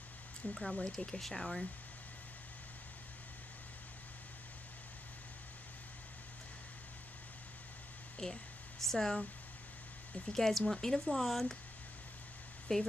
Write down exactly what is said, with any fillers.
and probably take a shower. Yeah, so if you guys want me to vlog,